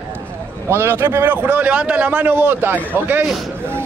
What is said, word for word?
Cuando los tres primeros jurados levantan la mano, votan, ¿ok?